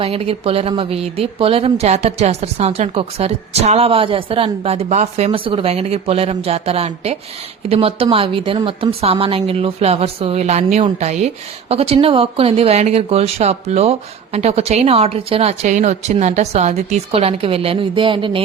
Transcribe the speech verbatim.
వెంకటగిరి పోలేరమ్మ వీధి పోలేరం జాతర చేస్తారు సంవత్సరానికి ఒకసారి, చాలా బాగా చేస్తారు. అండ్ అది బాగా ఫేమస్ కూడా వెంకటగిరి పోలేరం జాతర అంటే. ఇది మొత్తం ఆ వీధిని మొత్తం సామాన్ అంగిళ్ళు, ఫ్లవర్స్ ఇలా అన్నీ ఉంటాయి. ఒక చిన్న వర్క్ ఉంది వెంకటగిరి గోల్డ్ షాప్ లో, అంటే ఒక చైన్ ఆర్డర్ ఇచ్చాను, ఆ చైన్ వచ్చిందంట. సో అది తీసుకోవడానికి వెళ్ళాను. ఇదే అంటే